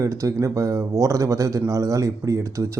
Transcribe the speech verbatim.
எடுத்து வைக்கணும். இப்போ ஓடுறதே பார்த்தா நாலு கால் எப்படி எடுத்து வச்சு